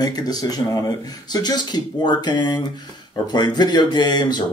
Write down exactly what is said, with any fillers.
make a decision on it. So just keep working or playing video games or